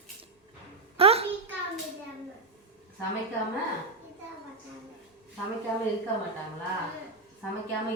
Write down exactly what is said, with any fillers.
சமைக்காம சமைக்காம இருக்க மாட்டாங்களா? சமைக்காம